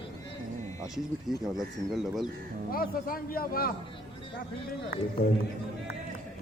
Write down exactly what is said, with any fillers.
आशीष भी ठीक है, मतलब सिंगल डबल।